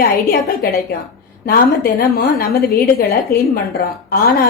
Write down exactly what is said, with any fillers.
ஐடியாக்கள் கிடைக்கும். நாம தினமும் நமது வீடுகளை கிளீன் பண்றோம், ஆனா